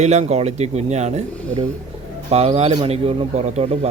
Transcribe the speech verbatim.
എല്ലാം ക്വാളിറ്റി കുഞ്ഞാണ്. ഒരു പതിനാല് മണിക്കൂറിന് പുറത്തോട്ട്